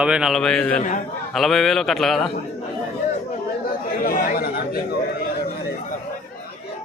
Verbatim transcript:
నలభై నలభై ఐదు వేలు నలభై వేలు అట్లా కదా.